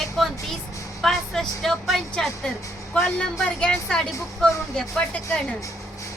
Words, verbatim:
एकोणतीस पासष्ट पंच्याहत्तर. कॉल नंबर घ्या, साडी बुक करून घ्या पटकन.